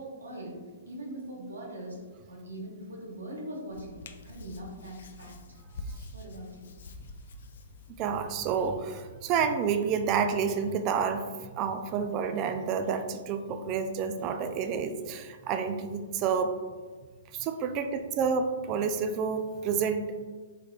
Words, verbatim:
oil even before borders or even before the world was watching. I love that fact. What about you? Yeah, so so and maybe that lesson can uh, for world and the, that's a true progress does not erase identity. It's a so protect it's a policy for present